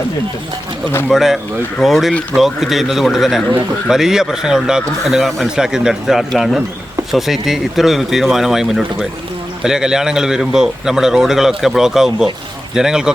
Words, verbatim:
നമ്മുടെ റോഡിൽ ബ്ലോക്ക് ചെയ്യുന്നത് കൊണ്ട് തന്നെ വലിയ പ്രശ്നങ്ങൾ ഉണ്ടാക്കും എന്ന് മനസ്സിലാക്കിയതിൻ്റെ അടിസ്ഥാനത്തിലാണ് സൊസൈറ്റി ഇത്തരമൊരു തീരുമാനമായി മുന്നോട്ട് പോയത്. വലിയ കല്യാണങ്ങൾ വരുമ്പോൾ നമ്മുടെ റോഡുകളൊക്കെ ബ്ലോക്കാവുമ്പോൾ ജനങ്ങൾക്കൊക്കെ